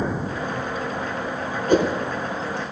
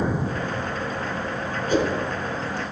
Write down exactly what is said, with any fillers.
(no speech)